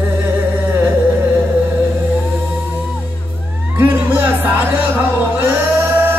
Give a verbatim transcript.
ขึ้นเมื่อสาเด้อพระองค์เอ้ย